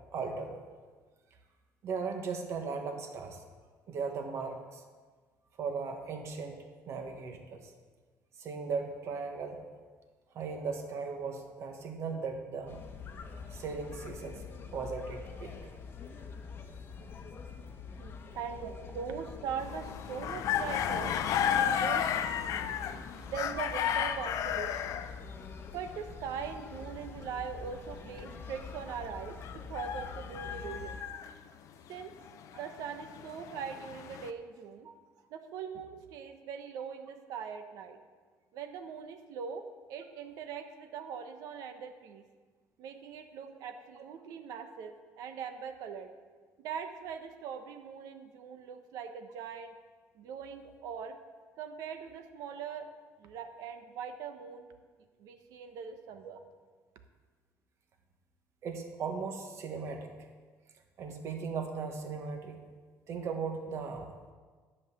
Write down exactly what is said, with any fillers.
alter. They aren't just a random stars, they are the marks for the ancient navigators. Seeing that triangle high in the sky was a signal that the sailing season was at its peak. And those stars are so much brighter than the winter constellations. But the sky in June and July also plays tricks on our eyes because of the visible radiance. Since the sun is so bright during the day in June, the full moon stays very low in the sky at night. When the moon is low, it interacts with the horizon and the trees, making it look absolutely massive and amber colored. That's why the strawberry moon in June looks like a giant glowing orb compared to the smaller ra- and whiter moon we see in the December. It's almost cinematic. And speaking of the cinematic, think about the